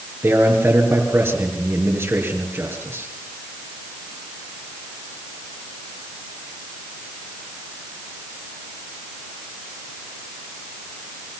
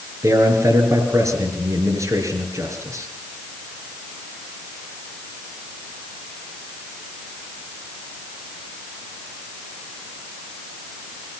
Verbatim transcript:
They are unfettered by precedent in the administration of justice.